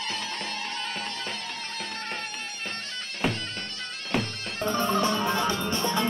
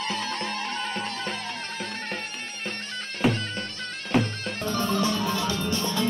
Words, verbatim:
(no speech)